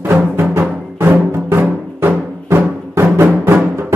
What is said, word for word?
(no speech)